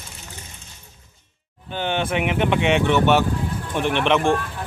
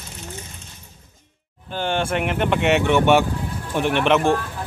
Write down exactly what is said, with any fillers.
Uh, saya ingatkan pakai gerobak untuk nyebrang, Bu.